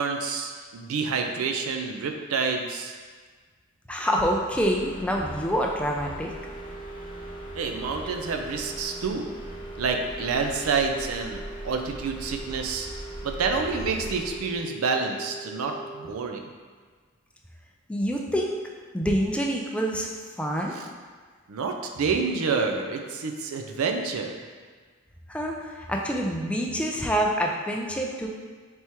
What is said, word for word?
Plants, dehydration, riptides. Okay, now you are dramatic. Hey, mountains have risks too, like landslides and altitude sickness, but that only makes the experience balanced, not boring. You think danger equals fun? Not danger, it's it's adventure. Huh? Actually, beaches have adventure too.